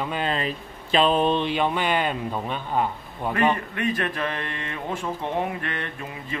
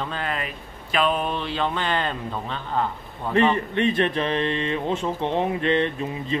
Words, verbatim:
有咩就有咩唔同啊？啊，華哥呢呢隻就係我所講嘅用葉